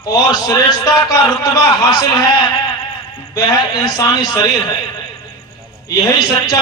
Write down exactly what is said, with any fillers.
और श्रेष्ठता का रुतबा हासिल है वह इंसानी शरीर है। यही सच्चा